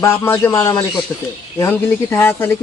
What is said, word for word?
বাপ মা যে মারামারি করতেছে এখন গেলে কি ঠাহা চালে